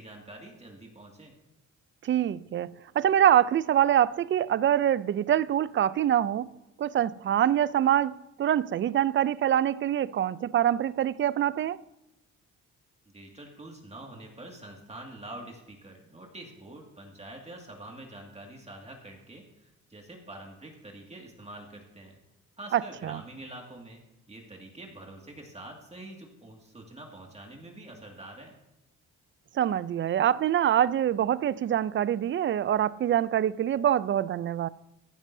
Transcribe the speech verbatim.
जानकारी जल्दी पहुंचे। ठीक है। अच्छा, मेरा आखिरी सवाल है आपसे कि अगर डिजिटल टूल काफ़ी ना हो, तो संस्थान या समाज तुरंत सही जानकारी फैलाने के लिए कौन से पारंपरिक तरीके अपनाते हैं? डिजिटल टूल्स न होने पर संस्थान loud speaker, notice board, panchayat या सभा में जानकारी साझा करके जैसे पारंपरिक तरीके इस्तेमाल करते हैं। खासकर अच्छा। ग्रामीण इलाकों में ये तरीके भरोसे के साथ सही जो पहुंच- सूचना पहुंचाने में भी असरदार हैं। समझ गए। आपने ना आज बहुत ही अच्छी जानकारी दी है और आपकी जानकारी के लिए बहुत-बहुत धन्यवाद।